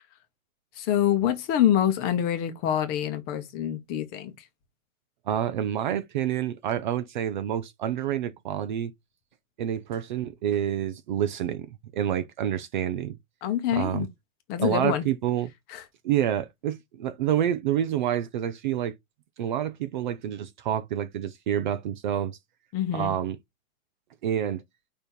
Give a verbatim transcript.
So, what's the most underrated quality in a person, do you think? Uh, in my opinion, I, I would say the most underrated quality in a person is listening and like understanding. Okay, Um, that's a a good lot of one. people, yeah, it's, the the way the reason why is because I feel like a lot of people like to just talk, they like to just hear about themselves. Mm-hmm. Um, and